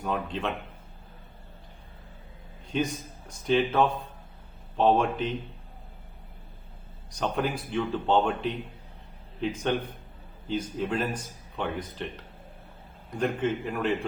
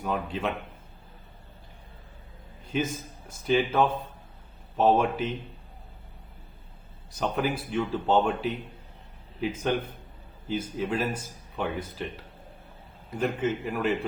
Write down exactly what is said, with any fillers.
not given. His state of poverty, sufferings due to poverty itself is evidence for his state. இதற்கு என்னுடைய